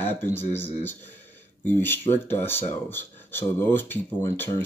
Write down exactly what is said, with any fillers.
happens is, is we restrict ourselves. So those people in turn